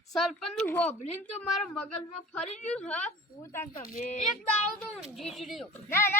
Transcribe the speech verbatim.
સરપંચ હોબલીન તો મારા મગજમાં ફરી ગયું છે. હું તાન તમે એક દાવ તો ઊંઘી જ રહ્યો. ના ના